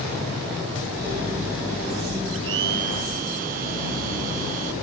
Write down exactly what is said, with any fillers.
(no speech)